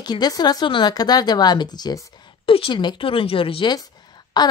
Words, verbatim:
Bu şekilde sıra sonuna kadar devam edeceğiz. üç ilmek turuncu öreceğiz.